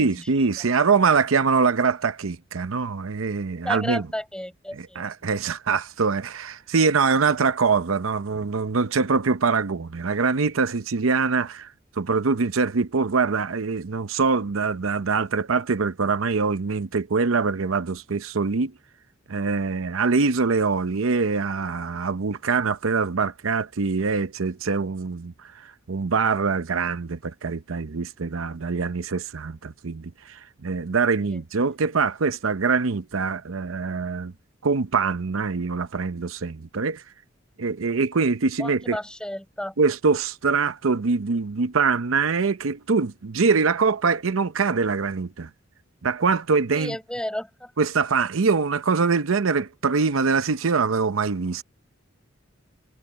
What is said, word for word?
Sì, sì, sì, a Roma la chiamano la grattachecca, no? E La almeno, grattachecca, eh, sì. eh, esatto. eh. Sì, no, è un'altra cosa, no? Non, non- non c'è proprio paragone. La granita siciliana, soprattutto in certi posti, guarda, eh, non so da, da- da altre parti perché oramai ho in mente quella perché vado spesso lì, eh, alle Isole Eolie, a, a Vulcano appena sbarcati, eh, c'è c'è un un bar grande, per carità, esiste da- dagli anni sessanta, quindi eh, da Sì. Remigio, che fa questa granita eh, con panna, io la prendo sempre, e, e- e quindi ti ci Ottima mette scelta. questo strato di, di- di panna e che tu giri la coppa e non cade la granita. Da quanto è Sì, è dentro vero. questa panna. Io una cosa del genere prima della Sicilia non l'avevo mai vista.